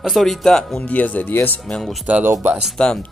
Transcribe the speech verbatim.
Hasta ahorita un diez de diez, me han gustado bastante.